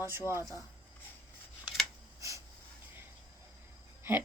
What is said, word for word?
좋아하자.